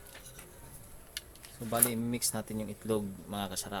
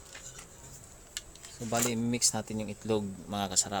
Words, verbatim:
So bali, i-mix natin yung itlog mga kasarap.